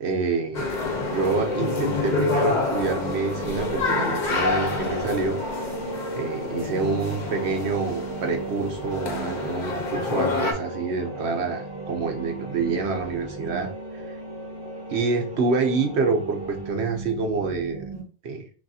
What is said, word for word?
Eh, yo intenté primero estudiar medicina porque la medicina que me salió, eh, hice un pequeño precurso, un, un curso antes así de entrar a, como de, de lleno a la universidad. Y estuve allí, pero por cuestiones así como de, de